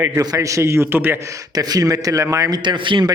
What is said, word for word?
w fejsie i YouTubie te filmy tyle mają i ten film